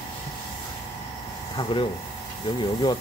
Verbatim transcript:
아 그래요. 여기 여기 왔